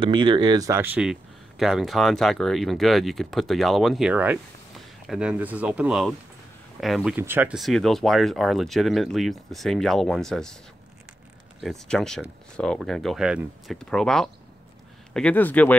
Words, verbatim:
the meter is actually having contact or even good, you can put the yellow one here, right? And then this is open load. And we can check to see if those wires are legitimately the same yellow ones as its junction. So we're going to go ahead and take the probe out. Again, this is a good way